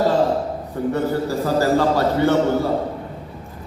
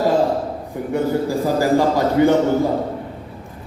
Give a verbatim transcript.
संघर्ष कसा त्यांना पाचवीला बोलला